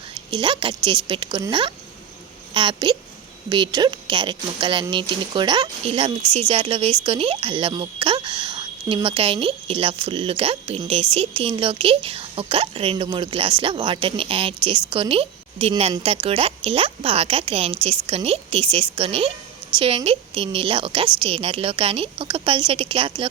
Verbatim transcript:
ఇలా కట్ చేసి పెట్టుకున్న యాపిల్, బీట్రూట్, క్యారెట్ ముక్కలన్నిటిని కూడా ఇలా మిక్సీ జార్లో వేసుకొని అల్లం ముక్క, నిమ్మకాయని ఇలా ఫుల్గా పిండేసి దీనిలోకి ఒక రెండు మూడు గ్లాసుల వాటర్ని యాడ్ చేసుకొని దీన్నంతా కూడా ఇలా బాగా గ్రైండ్ చేసుకొని తీసేసుకొని చూడండి. దీన్ని ఇలా ఒక స్ట్రైనర్లో కానీ ఒక పల్చటి క్లాత్లో